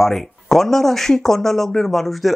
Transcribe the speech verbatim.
পারে। কন্যা রাশি, কন্যা লগ্নের মানুষদের